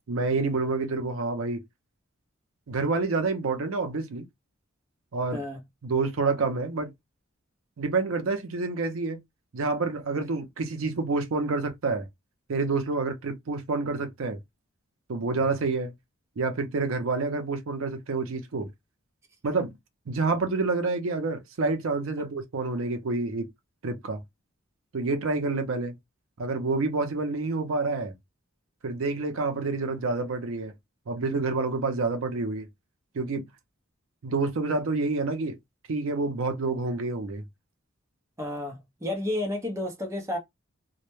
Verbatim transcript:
मैं ये नहीं बोलूंगा कि तेरे को हाँ भाई, घर वाले ज्यादा इंपॉर्टेंट है ऑब्वियसली, और हाँ दोस्त थोड़ा कम है, बट डिपेंड करता है सिचुएशन कैसी है। जहां पर अगर तू किसी चीज को पोस्टपोन कर सकता है, तेरे दोस्त लोग अगर ट्रिप पोस्टपोन कर सकते हैं तो वो ज्यादा सही है, या फिर तेरे घर वाले अगर पोस्टपोन कर सकते हैं वो चीज को, मतलब जहां पर तुझे लग रहा है कि अगर स्लाइट चांसेस है पोस्टपोन होने के कोई एक ट्रिप का, तो ये ट्राई कर ले पहले। अगर वो भी पॉसिबल नहीं हो पा रहा है, फिर देख ले कहाँ पर तेरी जरूरत ज़्यादा पड़ रही है। ऑब्वियसली घर वालों के पास ज़्यादा पड़ रही हुई, क्योंकि दोस्तों के साथ तो यही है ना कि ठीक है वो बहुत लोग होंगे ही होंगे। हाँ यार, ये है ना कि दोस्तों के साथ